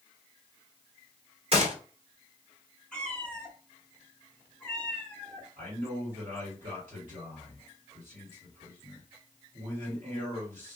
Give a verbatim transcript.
I know that I've got a guy, proceeds the prisoner, with an air of